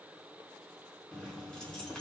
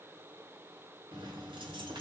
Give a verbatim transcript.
(no speech)